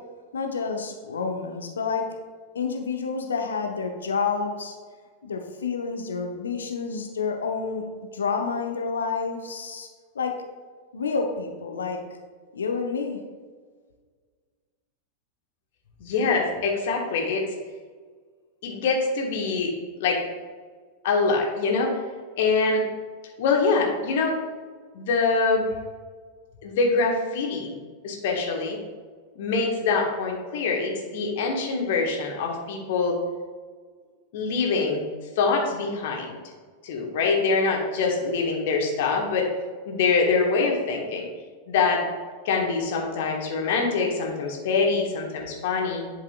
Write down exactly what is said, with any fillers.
not just Romans, but like individuals that had their jobs, their feelings, their ambitions, their own drama in their lives, like real people, like you and me. Yes, exactly. It's it gets to be like a lot, you know? And well, yeah, you know, the the graffiti especially makes that point clear. It's the ancient version of people leaving thoughts behind too, right? They're not just leaving their stuff, but their their way of thinking that can be sometimes romantic, sometimes petty, sometimes funny.